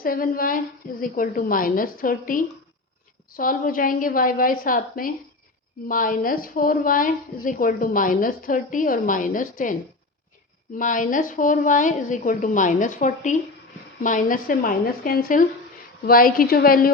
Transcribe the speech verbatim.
Seven Y is equal to minus thirty. Solve हो जाएंगे Y Y साथ में, minus four Y is equal to minus thirty और minus ten. Minus four Y is equal to minus forty, minus से minus cancel, y की जो value